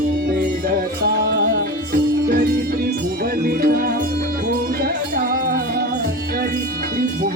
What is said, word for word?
वेदता करी त्रिभुवनिता